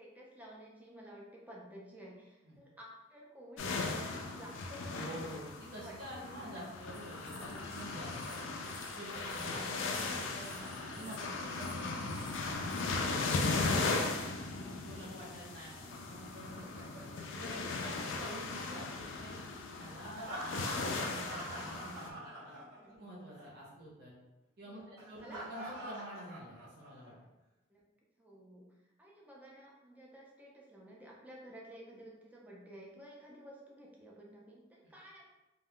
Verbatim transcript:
Status लावण्याची मला वाटते पद्धत जी आहे, हं. तर आफ्टर कोविड जास्त हो, हो. ती तशी तर आहे ना जास्त लक्ष दिवसाला खूपच जास्त. सोशल मीडियावर स्टेटस टाकणं नक्कीच बंद केलं पाहिजे. जेणेकरून अ, कोणाला वाटेल नाही आपण असं नंतर करतोय. जर एखादी सवय तुम्ही लागली म्हणजे त्याला आयुष्यामध्ये काय चांगलं मार्क पडणं खूप महत्त्वाचा असतो तर किंवा मग त्याच्यावर मला लोकांचं प्रमाण झालंय असं मला वाटतं. नक्कीच. हो, हो. आणि बघा ना, म्हणजे आता स्टेटस लावणं ते आपल्या घरातल्या एखाद्या व्यक्तीचा बर्थडे आहे किंवा एखादी वस्तू घेतली आपण नवीन, तर हं. काय